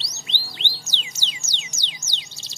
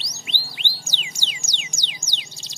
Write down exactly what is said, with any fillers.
(no speech)